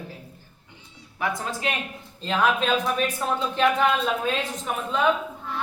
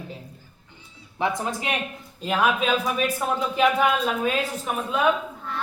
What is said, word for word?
बात समझ गए? यहाँ पे अल्फाबेट्स का मतलब क्या था? लैंग्वेज, उसका मतलब